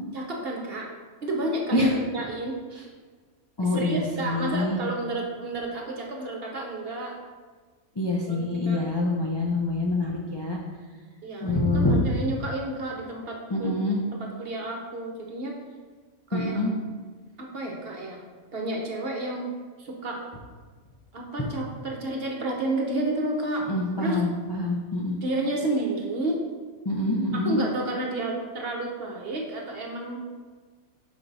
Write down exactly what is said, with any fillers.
Cakep kan, Kak? Itu banyak, Kak, yang ngerjain. Oh, iya Serius, Kak, masa kalau sih. menurut menurut aku cakep, menurut Kakak enggak? Iya sih, iya Enggak. lumayan lumayan menarik ya. Iya, itu kan Eee, banyak yang nyukain, Kak, di tempat kul mhm, tempat kuliah aku. Jadinya kayak, mhm. apa ya, Kak, ya, banyak cewek yang suka, apa, caper, cari-cari perhatian ke dia gitu loh, Kak. Mhm, Terus paham paham, mhm. dianya sendiri, Mhm aku mhm. nggak tahu karena dia terlalu baik atau emang